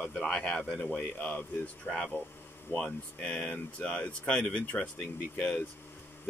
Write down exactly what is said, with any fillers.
that I have anyway of his travel ones, and uh, it's kind of interesting because